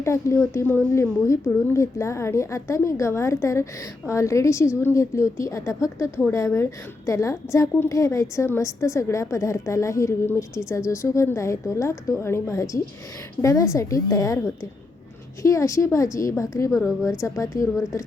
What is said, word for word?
टाकली होती म्हणून लिंबूही पिळून घेतला आणि आता मी गवार तर ऑलरेडी शिजवून घेतली होती. आता फक्त थोड्या वेळ त्याला झाकून ठेवायचं. मस्त सगळ्या पदार्थाला हिरवी मिरचीचा जो सुगंध आहे तो लागतो आणि भाजी डब्यासाठी तयार होते. ही अशी भाजी भाकरीबरोबर चपातीबरोबर तर